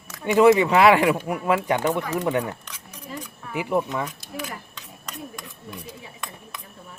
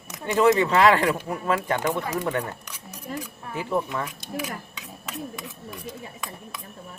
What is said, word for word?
ไม่ช่วยปีพาอะไรมันจัดต้องไปคืนมาเลยเนี่ยติดรถมา